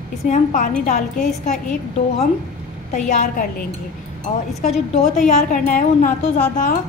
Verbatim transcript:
इसमें हम पानी डाल के इसका एक डो हम तैयार कर लेंगे। और इसका जो डो तैयार करना है वो ना तो ज़्यादा